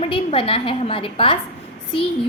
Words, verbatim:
हेक्सामेडिन बना है हमारे पास सी